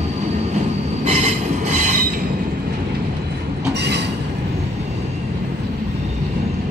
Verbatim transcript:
(no speech)